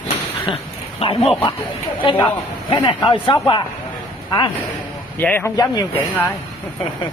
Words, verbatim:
Tại mua à? Cái, cái này hơi sốc à. À, vậy không dám nhiều chuyện rồi.